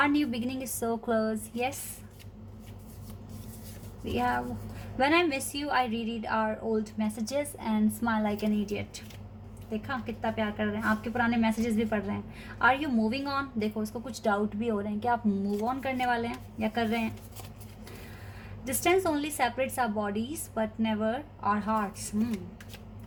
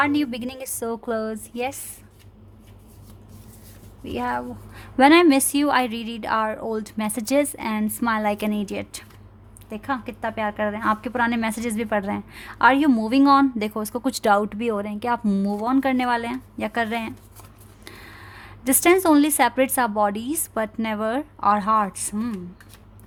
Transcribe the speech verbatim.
Our new beginning is so close. Yes. We have, when I miss you, I reread our old messages and smile like an idiot. देखा कितना प्यार कर रहे हैं, आपके पुराने मैसेजेस भी पढ़ रहे हैं. Are you moving on? देखो उसको कुछ डाउट भी हो रहे हैं कि आप मूव ऑन करने वाले हैं या कर रहे हैं. Distance only separates our bodies but never our hearts.